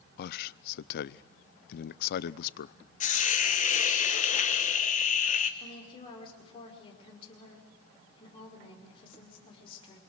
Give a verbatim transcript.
Hush, said Teddy, in an excited whisper. Only a few hours before he had come to her in all the magnificence of his strength.